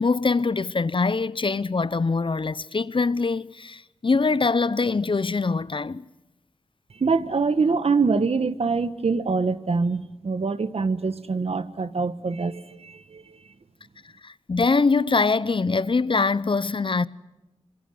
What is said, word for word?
move them to different light, change water more or less frequently. You will develop the intuition over time. But uh, you know, I'm worried if I kill all of them. What if I'm just uh, not cut out for this? Then you try again. Every plant person has